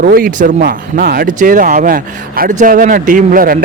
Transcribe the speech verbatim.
ரோஹித் சர்மா நான் அடிச்சே தான் அவன் அடித்தாதான் நான் டீமில் ரெண்டு